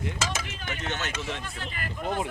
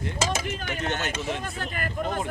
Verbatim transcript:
野球が前に飛んでないんですけど、フォアボール